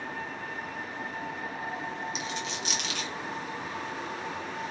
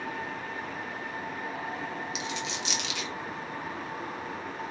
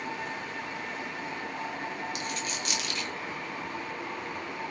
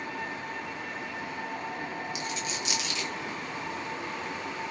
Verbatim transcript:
(no speech)